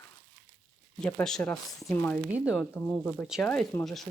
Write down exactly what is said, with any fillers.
Я перший раз знімаю відео, тому вибачаюсь, може щось